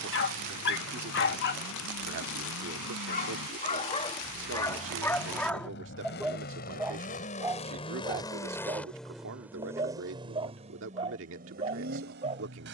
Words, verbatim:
这个people back perhaps you feel pushed and close to you. Showing that she was maybe overstepping the limits of my patience, she drew back with a spell which performed the retrograde movement without permitting it to betray itself, looking